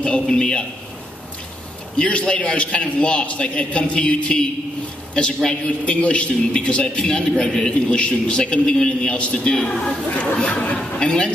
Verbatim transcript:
to open me up. Years later, I was kind of lost. Like, I'd come to U T as a graduate English student because I'd been an undergraduate English student because I couldn't think of anything else to do. And